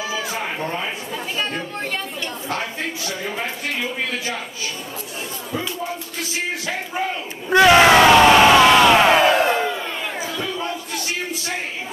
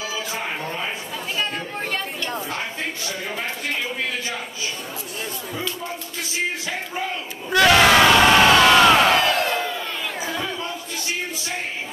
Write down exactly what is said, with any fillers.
One more time, all right? I think I got more yeses. I think so, Your Majesty. You'll be the judge. Who wants to see his head roll? Yeah!